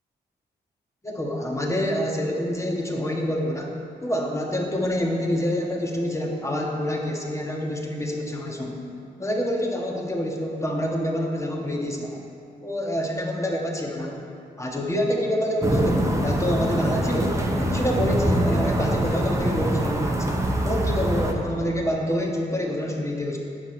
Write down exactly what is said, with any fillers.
দেখো, আমাদের আহ, সেরকম যে কিছু হয়নি বলবো না, তবু আমরা তো একটু মানে এমনি নিজেরাই একটা দুষ্টুমি ছিলাম, আবার ওরা কে সিনিয়ররা একটু দুষ্টুমি বেশি করছে আমাদের সঙ্গে। ওদেরকে বলেছিল জামা খুলতে বলেছিল, তো আমরা কোন ব্যাপার আমরা জামা খুলে দিয়েছিলাম। তো আহ, সেটা কোনোটা ব্যাপার ছিল না। আর যদিও একটা কি ব্যাপার বলতো, ওরা তো আমাদের দাদা ছিল, সেটা বলেছি বাজে কথা তো আমি বলেছিলাম, তখন কি করবো, তখন আমাদেরকে বাধ্য হয়ে চুপ করে ঘটনা শুনে দিতে হয়েছিল।